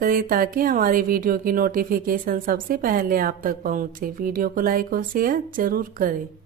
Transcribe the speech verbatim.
करें ताकि हमारी वीडियो की नोटिफिकेशन सबसे पहले आप तक पहुंचे। वीडियो को लाइक और शेयर जरूर करें।